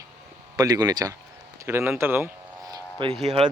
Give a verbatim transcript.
पलीकुणीच्या तिकडे नंतर जाऊ. पहिले ही हळद